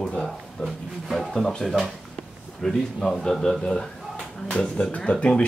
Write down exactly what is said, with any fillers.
The, the, I turn upside down. Ready? Now the the the the, the, the, the thing